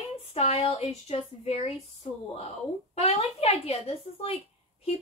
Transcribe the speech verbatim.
style is just very slow. But I like the idea. This is like people